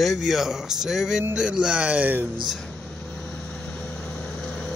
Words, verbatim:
Savior, saving their lives.